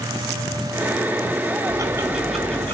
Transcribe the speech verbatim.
(no speech)